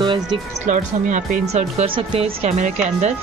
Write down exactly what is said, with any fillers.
S D slots हम यहाँ पे इंसर्ट कर सकते हैं इस कैमरे के अंदर।